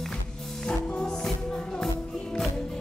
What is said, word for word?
(no speech)